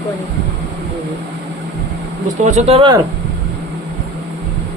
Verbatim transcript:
বুঝতে পারছো তো এবার?